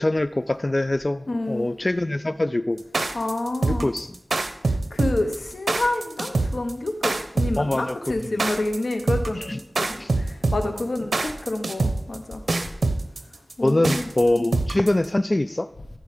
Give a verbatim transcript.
괜찮을 것 같은데 해서 음. 어, 최근에 사가지고 아, 읽고 있어. 그 신사임당 조항규님 어, 맞나? 맞아, 그치, 그분. 모르겠네. 그랬던 맞아, 그분 책 그런 거 맞아. 너는 뭐 최근에 산 책 있어?